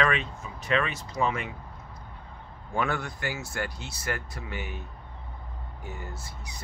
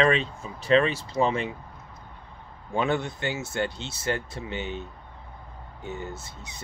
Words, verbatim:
Terry from Terry's Plumbing. One of the things that he said to me is, he said,